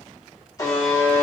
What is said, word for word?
(no speech)